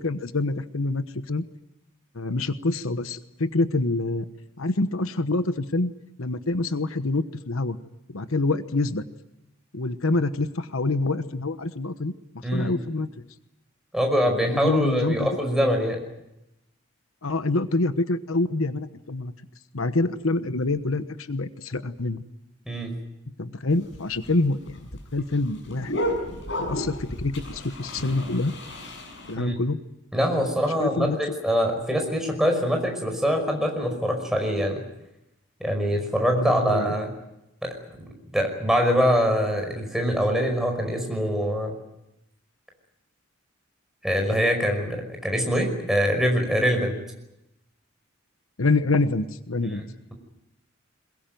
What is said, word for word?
من اسباب نجاح فيلم ماتريكس مش القصه وبس، فكره ال- عارف انت اشهر لقطه في الفيلم لما تلاقي مثلا واحد ينط في الهواء وبعد كده الوقت يثبت والكاميرا تلف حواليه وهو واقف في الهواء، عارف اللقطه دي مشهوره قوي في فيلم امم ماتريكس. اه بقى اللي هو بيحاولوا الجامب بيوقفوا ده. الزمن يعني. اه اللقطه دي على فكره اول واحد يعملها كان فيلم ماتريكس، بعد كده الافلام الاجنبيه كلها الاكشن بقت تسرقها منه. امم انت متخيل؟ فعشان فيلم يعني انت متخيل فيلم واحد اثر في تكنيك التصوير في السينما كلها في العالم كله. لا هو عشان كده الصراحة فيلم ماتريكس، ماتريكس. أنا في ناس كتير شكرت في ماتريكس بس أنا لحد دلوقتي ما اتفرجتش عليه يعني. يعني اتفرجت على لا ده بعد بقى الفيلم الأولاني اللي هو كان اسمه آه، اللي هي كان كان اسمه إيه؟ ريليفنت. ريليفنت ريليفنت ريليفنت